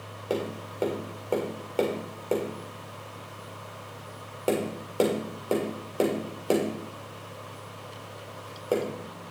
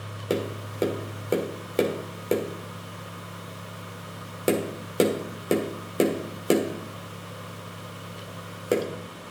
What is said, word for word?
(no speech)